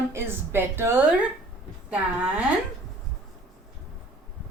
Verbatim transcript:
is better than